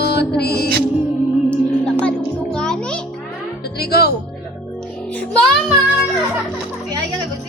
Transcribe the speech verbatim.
two, three. Nakalungtungan eh. Two, three, go. Mama! Si Aya,